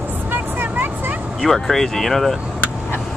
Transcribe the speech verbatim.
Specs and Max. You are crazy, you know that?